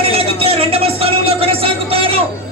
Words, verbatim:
రెండవ స్థానంలో కొనసాగుతారు.